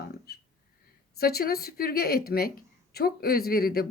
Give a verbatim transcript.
kullanılır. Saçını süpürge etmek çok özveride